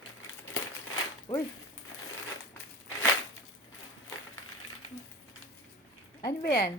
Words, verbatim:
Uy! Ano ba yan?